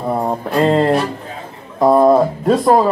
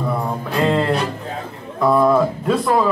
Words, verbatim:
Um, and uh, this song